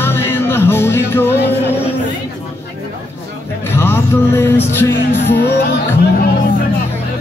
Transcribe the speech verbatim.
In the Holy Ghost, couple is chained for the cold.